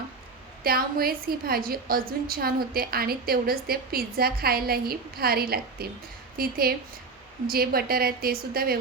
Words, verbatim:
त्यामुळेच ही भाजी अजून छान होते आणि तेवढंच ते पिझ्झा खायलाही भारी लागते. तिथे जे बटर आहे ते सुद्धा व्यवस्थित